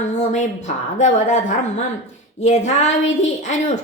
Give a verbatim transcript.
അങ്ങുമേ ഭാഗവത ധർമ്മം യഥാവിധി അനുഷ്ഠ